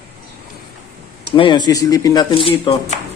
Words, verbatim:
Ngayon, sisilipin natin dito.